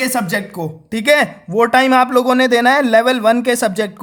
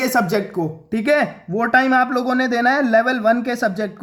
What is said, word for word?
के सब्जेक्ट को, ठीक है। वो टाइम आप लोगों ने देना है लेवल वन के सब्जेक्ट को।